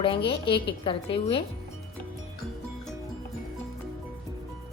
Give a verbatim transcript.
जोड़ेंगे एक एक करते हुए।